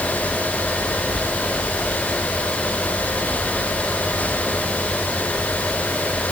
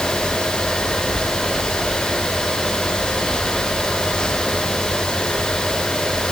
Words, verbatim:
(no speech)